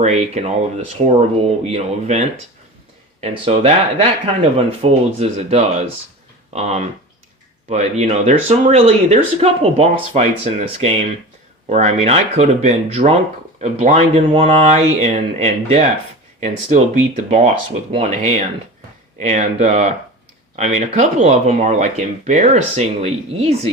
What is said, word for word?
break and all of this horrible, you know, event. And so that that kind of unfolds as it does. Um, but, you know, there's some really, there's a couple boss fights in this game where, I mean, I could have been drunk, blind in one eye, and, and deaf, and still beat the boss with one hand. And, uh, I mean, a couple of them are, like, embarrassingly easy.